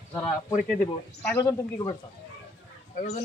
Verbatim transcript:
যারা পরীক্ষা দিব তাদের জন্য তুমি কি করবে?